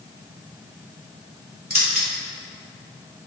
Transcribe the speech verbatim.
(no speech)